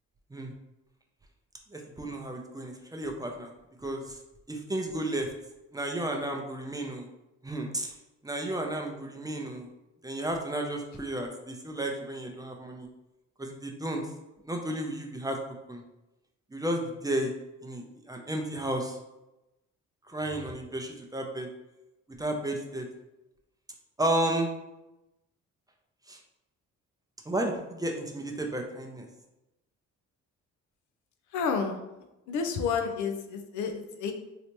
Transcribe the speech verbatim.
Hmm. Let people know how it's going, especially your partner. Because if things go left, now you and them will remain. Oh. Now you and them will remain. Oh. Then you have to now just pray that they still like you when you don't have money. Because if they don't, not only will you be heartbroken, you'll just be there in an empty house, crying on a bedsheet without bed, without bedstead. Um, why do people get intimidated by kindness? How? This one is is it's a